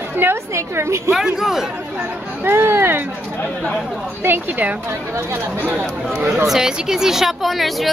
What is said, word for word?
No snake for me. Very good. Thank you though. So as you can see, shop owners really